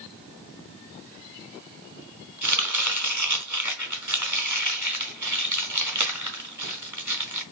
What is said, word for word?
(no speech)